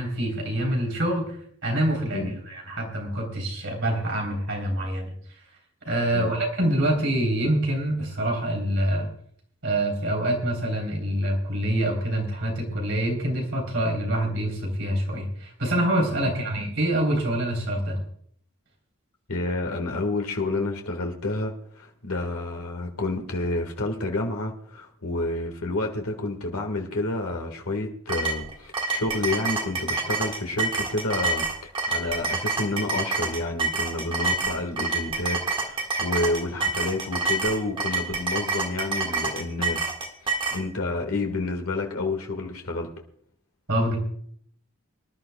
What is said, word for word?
فيه في أيام الشغل أنامه في الأجازة، يعني حتى ما كنتش بلحق أعمل حاجة معينة. آه، ولكن دلوقتي يمكن الصراحة ال- آه، في أوقات مثلا الكلية أو كده امتحانات الكلية، يمكن دي الفترة اللي الواحد بيفصل فيها شوية. بس أنا حابب أسألك، يعني إيه أول شغلانة اشتغلتها؟ يا أنا أول شغلانة اشتغلتها ده كنت في تالتة جامعة. وفي الوقت ده كنت بعمل كده شوية آه، شغل، يعني كنت بشتغل في شركة كده على أساس إن أنا أشر. يعني كنا بنروح بقى الإيفنتات و- والحفلات وكده، وكنا بننظم يعني ال- الناس. أنت إيه بالنسبة لك أول شغل اشتغلته؟ طب